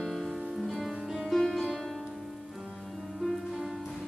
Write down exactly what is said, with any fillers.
(no speech)